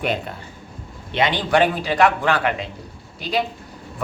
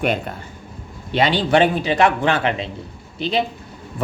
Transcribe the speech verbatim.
Square का, यानी वर्ग मीटर का गुणा कर देंगे। ठीक है,